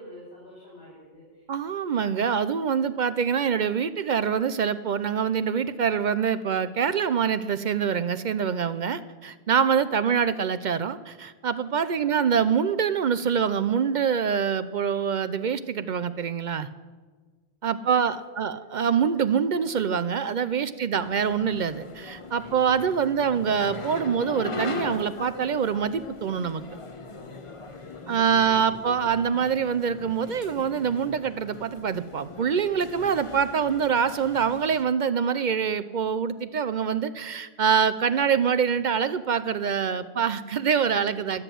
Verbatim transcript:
ஆமாங்க. அதுவும் வந்து பார்த்தீங்கன்னா, என்னுடைய வீட்டுக்காரர் வந்து சிலப்போ நாங்க வந்து எங்க வீட்டுக்காரர் வந்து இப்ப கேரளா மாநிலத்தில சேர்ந்தவருங்க சேர்ந்தவங்க அவங்க. நான் வந்து தமிழ்நாடு கலாச்சாரம். அப்ப பார்த்தீங்கன்னா, அந்த முண்டுன்னு ஒண்ணு சொல்லுவாங்க. முண்டு இப்போ அது வேஷ்டி கட்டுவாங்க தெரியுங்களா? அப்ப அ அ முண்டு முண்டுன்னு சொல்லுவாங்க. அதான் வேஷ்டி தான். வேற ஒண்ணும் இல்ல அது. அப்போ அது வந்து அவங்க போடும்போது ஒரு தனி அவங்கள பார்த்தாலே ஒரு மதிப்பு தோணும் நமக்கு. ஆ அப்போ அந்த மாதிரி வந்து இருக்கும்போது, இவங்க வந்து இந்த முண்ட கட்டுறத பார்த்து அது ப புள்ளைங்களுக்குமே அத பார்த்தா வந்து ஒரு ஆசை வந்து அவங்களே வந்து இந்த மாரி எ இப்போ உடுத்திட்டு அவங்க வந்து ஆ கண்ணாடி முன்னாடி நின்னுட்டு அழகு பார்க்கறத பார்க்கறதே ஒரு அழகுதாங்க.